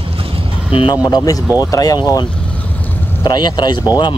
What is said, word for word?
nông mà đom đi bố trái ông con trái trái bố là